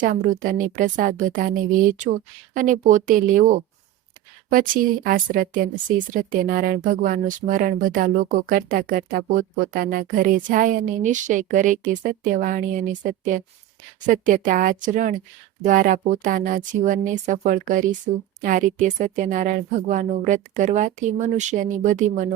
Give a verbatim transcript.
પંચામૃત અને પ્રસાદ બધાને વહેંચો અને પોતે લેવો. પછી આ સત્ય શ્રી સત્યનારાયણ ભગવાનનું સ્મરણ બધા લોકો કરતા કરતા પોતપોતાના ઘરે જાય અને નિશ્ચય કરે કે સત્યવાણી અને સત્ય સત્યતા આચરણ દ્વારા પોતાના જીવનને સફળ કરીશું. આ રીતે સત્યનારાયણ ભગવાનનું વ્રત કરવાથી મનુષ્યની બધી મનો